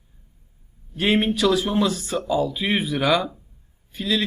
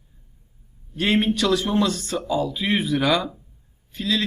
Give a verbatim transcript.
Gaming çalışma masası altı yüz lira. Fileli